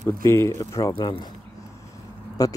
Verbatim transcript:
would be a problem.